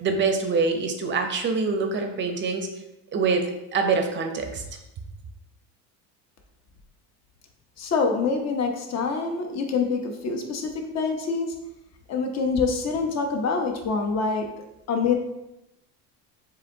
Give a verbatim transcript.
the best way is to actually look at paintings with a bit of context. So maybe next time you can pick a few specific paintings and we can just sit and talk about each one like a